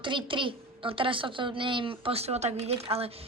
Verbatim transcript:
tri tri. No teraz sa to neviem postilo tak vidieť, ale